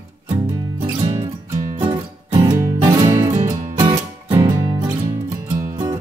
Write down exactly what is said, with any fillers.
(no speech)